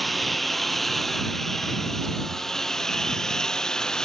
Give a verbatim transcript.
(no speech)